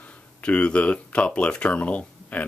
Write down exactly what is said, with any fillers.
to the top left terminal and